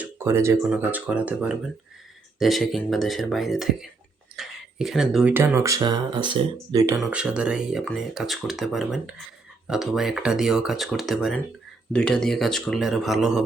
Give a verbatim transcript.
করে যে কোনো কাজ করাতে পারবেন, দেশে কিংবা দেশের বাইরে থেকে। এখানে দুইটা নকশা আছে, দুইটা নকশা দ্বারাই আপনি কাজ করতে পারবেন, অথবা একটা দিয়েও কাজ করতে পারেন। দুইটা দিয়ে কাজ করলে আরও ভালো হবে।